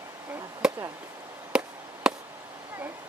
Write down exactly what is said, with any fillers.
아, 진짜.